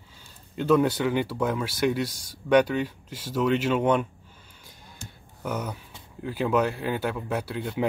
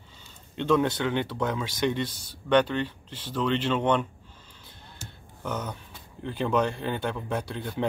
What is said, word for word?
you don't necessarily need to buy a Mercedes battery. This is the original one. Uh, you can buy any type of battery that matches